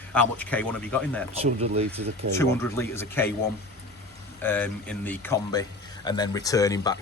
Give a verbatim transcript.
How much K one have you got in there, Paul? two hundred litres of K one. two hundred litres of K one um, in the combi, and then returning back